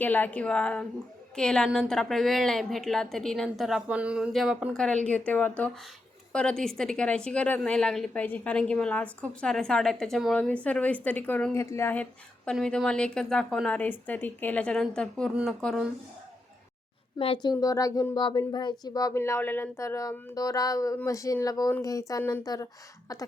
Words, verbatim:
केला किंवा केल्यानंतर आपल्याला वेळ नाही भेटला तरी नंतर आपण जेव्हा आपण करायला घेऊ तेव्हा तो परत इस्त्री करायची गरज नाही लागली पाहिजे. कारण की मला आज खूप साऱ्या साड्या आहेत त्याच्यामुळं मी सर्व इस्त्री करून घेतल्या आहेत. पण मी तुम्हाला एकच दाखवणार आहे इस्त्री केल्याच्यानंतर पूर्ण करून. मॅचिंग दोरा घेऊन बॉबिन भरायची. बॉबिन लावल्यानंतर दोरा मशीनला वळून घ्यायचा. नंतर आता